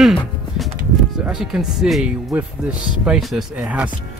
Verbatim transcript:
So as you can see with this Spaces, it has